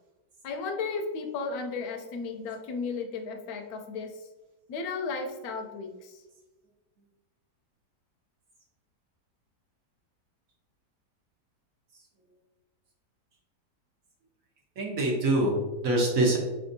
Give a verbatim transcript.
I wonder if people underestimate the cumulative effect of these little lifestyle tweaks. I think they do. There's this